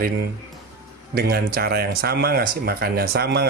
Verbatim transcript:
dengan cara yang sama, ngasih makannya sama,